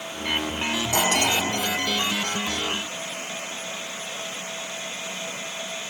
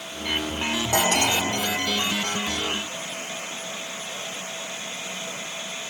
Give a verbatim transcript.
(no speech)